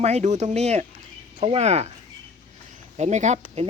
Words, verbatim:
มาให้ดูตรงนี้เพราะว่าเห็นไหมครับเห็น